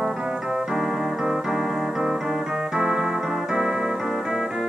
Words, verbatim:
(no speech)